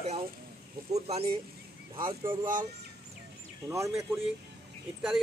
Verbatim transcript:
তেওঁ বুকুত বান্ধি ভাল তৰোৱাল সোণৰ মেকুৰী ইত্যাদি